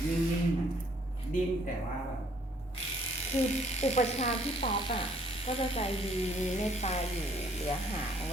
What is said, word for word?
นิ่งๆดิ้นแต่ว่าแบบคืออุปชาพี่ป๊อกอ่ะก็จะใจดีมีเมตตาอยู่เหลือหาง